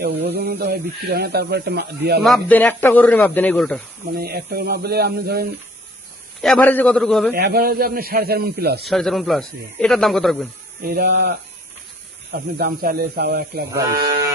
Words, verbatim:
ওজন তো হয় বিক্রি হয় না, তারপর একটা মাপ দেন, একটা গরুর মাপ দেন এই গরুটার, মানে একটা মাপ বলে আপনি ধরেন এভারেজে কতটুকু হবে? এভারেজে আপনি সাড়ে চার মন প্লাস। সাড়ে চার মন প্লাস। এটার দাম কত রাখবেন? এরা আপনি দাম চাইলে চাও এক লাখ বাইশ।